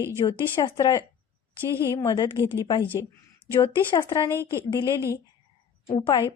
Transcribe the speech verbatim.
ज्योतिषशास्त्राचीही मदत घेतली पाहिजे. ज्योतिषशास्त्राने दिलेली उपाय